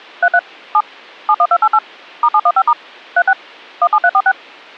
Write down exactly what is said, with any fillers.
(no speech)